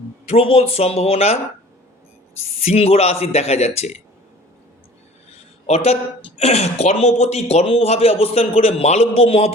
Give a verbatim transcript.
প্রবল সম্ভাবনা সিংহ রাশির দেখা যাচ্ছে। অর্থাৎ কর্মপতি কর্মভাবে অবস্থান করে মালব্য মহা